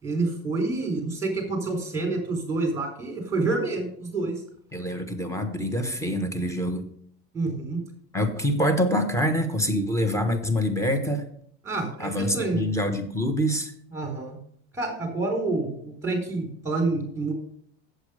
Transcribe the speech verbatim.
Ele foi, não sei o que aconteceu cena entre os dois lá, que foi vermelho, os dois. Eu lembro que deu uma briga feia naquele jogo. Uhum. Mas o que importa é o placar, né? Conseguiu levar mais uma liberta, Ah, é isso avança no aí. Mundial de Clubes. Aham. Cara, agora o, o trem que, falando em